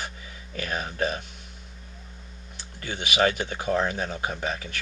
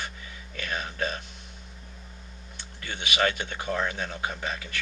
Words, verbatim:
and uh, do the sides of the car, and then I'll come back and show